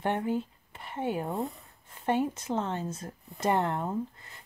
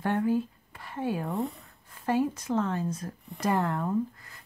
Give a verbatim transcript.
very pale, faint lines down